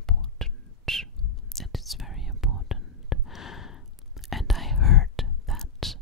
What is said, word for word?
important. It is very important. And I heard that